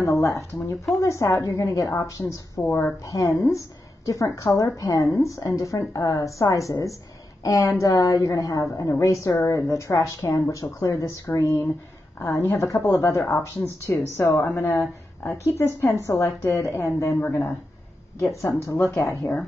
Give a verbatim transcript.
on the left. And when you pull this out, you're going to get options for pens, different color pens and different uh, sizes. And uh, you're going to have an eraser, the trash can, which will clear the screen. Uh, and you have a couple of other options too. So I'm going to uh, keep this pen selected, and then we're going to get something to look at here.